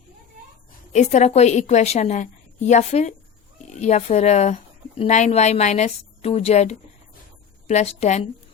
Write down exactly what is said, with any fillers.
इस तरह कोई इक्वेशन है, या फिर या फिर nine Y minus two Z plus ten,